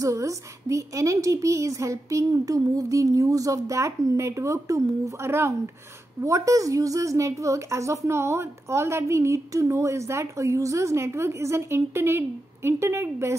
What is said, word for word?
the N N T P is helping to move the news of that network to move around. What is users network? As of now, all that we need to know is that a users network is an internet internet based